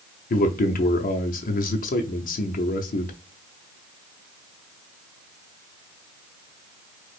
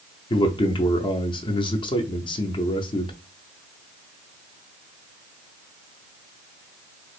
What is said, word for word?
He looked into her eyes, and his excitement seemed arrested.